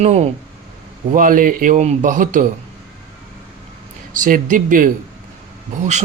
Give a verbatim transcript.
वाले एवं बहुत से दिव्य भूषण